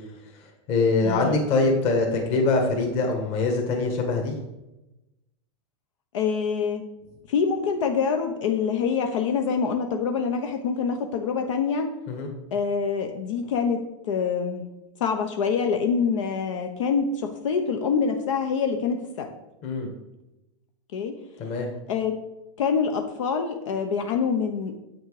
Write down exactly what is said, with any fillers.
آآ عندِك طيب ت تجربة فريدة أو مميزة تانية شبه دي؟ آآ في ممكن تجارب اللي هي خلّينا زي ما قُلنا التجربة اللي نجحت ممكن ناخد تجربة تانية. اهم. آآ دي كانت آمم صعبة شوية، لإن آه، كانت شخصية الأم نفسها هي اللي كانت السبب. إمم. أوكي. تمام. آآ كان الأطفال آآ بيعانوا من